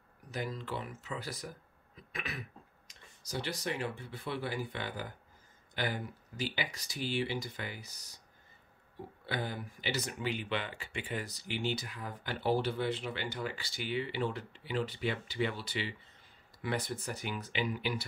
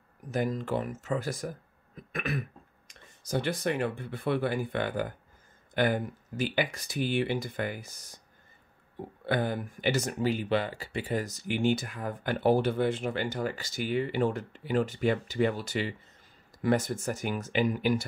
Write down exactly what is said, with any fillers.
then go on processor. So just so you know, before we go any further, um, the X T U interface, um, it doesn't really work because you need to have an older version of Intel X T U in order in order to be able to be able to mess with settings in Intel